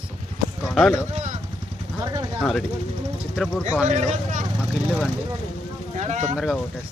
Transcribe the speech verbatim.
చిత్రపూర్ కాలనీలో మాకు ఇల్లు అండి, తొందరగా ఓటేస్తాం.